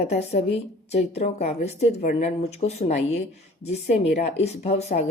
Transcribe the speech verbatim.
तथा सभी चरित्रों का विस्तृत वर्णन मुझको सुनाइए, जिससे मेरा इस भव सागर